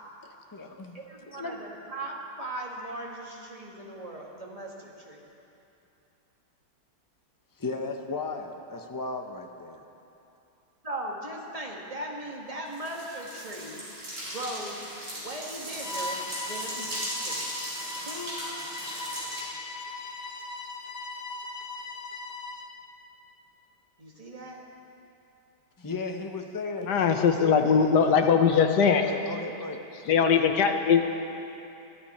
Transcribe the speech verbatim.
It is one of the top five largest trees in the world, the mustard tree. Yeah, that's wild. That's wild right there. So just think, that means that mustard tree grows way bigger than the peach tree. You see that? Yeah, he was saying. Fine, sister, like we, like what we just saying. They don't even catch it.